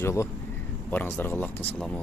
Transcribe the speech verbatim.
жолы барыңыздарға Аллахтың саламы